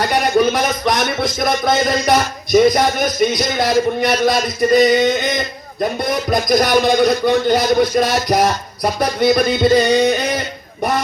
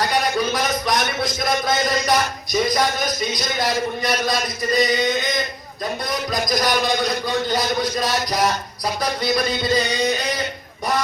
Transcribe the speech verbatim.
అక్కడ గుల్మల స్వామి పుష్కరత్రయదరిత శేషాచల శ్రీశైలి వారి పుణ్యాచలాధిష్ఠితే జంబో ప్లక్షశాల్మలకుశత్వం పుష్కరాఖ్య సప్తద్వీపదీపితే